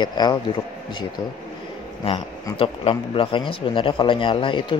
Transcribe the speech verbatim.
L duduk di situ. Nah, untuk lampu belakangnya sebenarnya kalau nyala itu